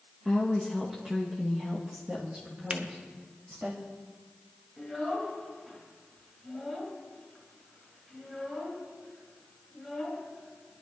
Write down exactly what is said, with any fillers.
I always helped drink any healths that was proposed. Steph? No. No. No. No.